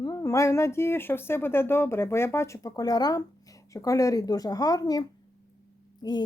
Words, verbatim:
Ну, маю надію, що все буде добре, бо я бачу по кольорам, що кольори дуже гарні. І